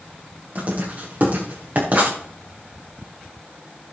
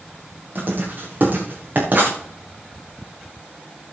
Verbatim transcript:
(no speech)